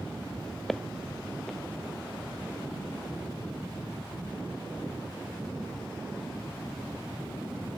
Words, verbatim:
(no speech)